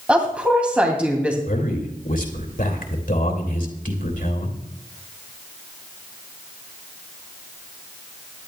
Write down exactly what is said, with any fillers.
Of course I do, Miss Murray, whispered back the dog in his deeper tone.